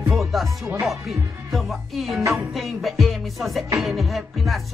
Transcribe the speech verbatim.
Foda-se o pop, tamo aí, não tem B M, só Z N, rap nacional.